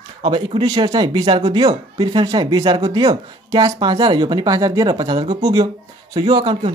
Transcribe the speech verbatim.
अब equity share चाहिँ बीस हजार को दियो, प्रिफरेन्स चाहिँ बीस हजार को दियो, क्याश पाँच हजार, यो पनि पाँच हजार दिएर पचास हजार को पुग्यो। सो यो अकाउन्ट के हुन्छ